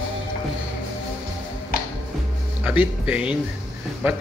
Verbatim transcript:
A bit pain, but